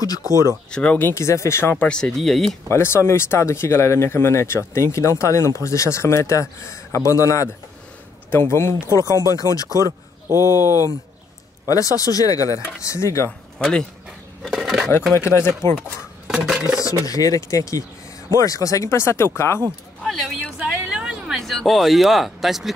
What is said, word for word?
de couro, ó. Se tiver alguém que quiser fechar uma parceria aí, olha só meu estado aqui, galera, da minha caminhonete, ó. Tenho que dar um talento, não posso deixar essa caminhonete abandonada. Então vamos colocar um bancão de couro. Ô, olha só a sujeira, galera. Se liga, ó. Olha aí. Olha como é que nós é porco. Tanta de sujeira que tem aqui. Amor, você consegue emprestar teu carro? Olha, eu ia usar ele hoje, mas eu... Ó, e ó, tá explicando.